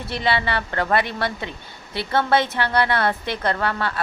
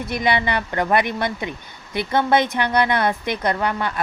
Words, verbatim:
જિલ્લાના પ્રભારી મંત્રી ત્રિકમભાઈ છાંગાના હસ્તે કરવામાં